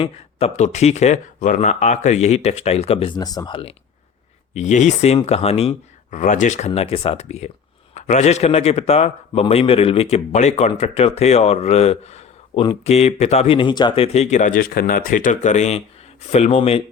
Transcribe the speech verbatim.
तब तो ठीक है, वरना आकर यही टेक्सटाइल का बिजनेस संभालें। यही सेम कहानी राजेश खन्ना के साथ भी है। राजेश खन्ना के पिता बंबई में रेलवे के बड़े कॉन्ट्रैक्टर थे और उनके पिता भी नहीं चाहते थे कि राजेश खन्ना थिएटर करें, फिल्मों में